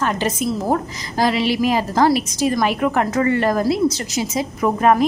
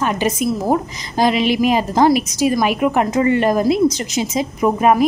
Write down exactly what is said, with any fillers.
Addressing mode ரெண்டுலேயுமே அதுதான். Next இது மைக்ரோ கண்ட்ரோலில் வந்து இன்ஸ்ட்ரக்ஷன் செட் ப்ரோக்ராமிங்